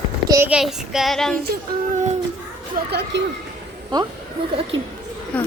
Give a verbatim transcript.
Oke guys, sekarang buka kaki. Oh? Buka kaki. Hah.